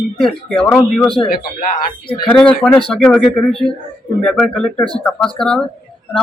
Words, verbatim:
સિત્તેર તહેવારો દિવસે ખરેખર કોને સગે વગે કર્યું છે એ મહેરબાની કલેક્ટર શ્રી તપાસ કરાવે.